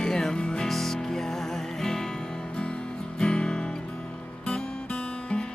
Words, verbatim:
in the sky.